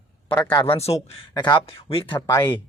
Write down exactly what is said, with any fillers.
ประกาศวันศุกร์นะครับวิกถัดไป